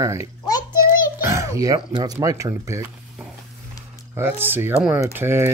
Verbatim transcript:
All right. What do we do? Yep, now it's my turn to pick. Let's see. I'm going to take...